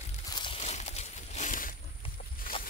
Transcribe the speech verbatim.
(no speech)